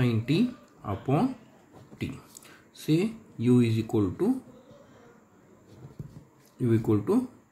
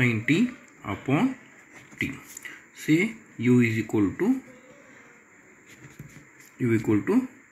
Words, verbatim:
ninety upon T. Say U is equal to U equal to